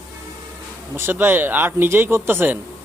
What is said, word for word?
মুর্শেদ ভাই আর্ট নিজেই করতেছেন?